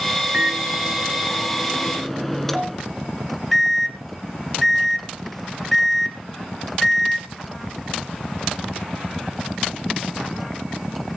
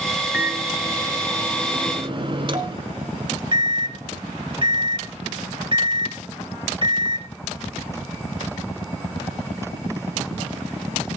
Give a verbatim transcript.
(no speech)